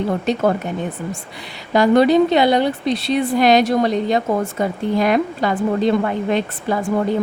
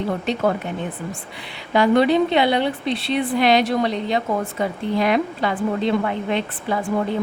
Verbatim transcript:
Antibiotic organisms. Plasmodium की अलग अलग स्पीशीज़ हैं जो मलेरिया कॉज करती हैं। Plasmodium vivax, Plasmodium